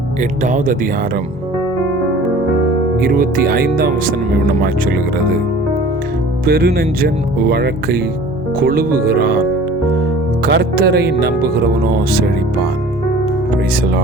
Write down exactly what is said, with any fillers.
எட்டாவது அதிகாரம் இருபத்தி ஐந்தாம் வசனம் இவனமாய் சொல்லுகிறது, பெருநெஞ்சன் வழக்கை கொழுவுகிறான், கர்த்தரை நம்புகிறவனோ செழிப்பான்.